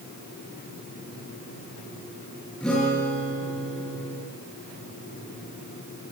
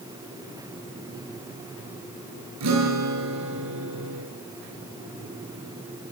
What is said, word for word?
(no speech)